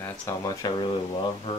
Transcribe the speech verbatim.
That's how much I really love her.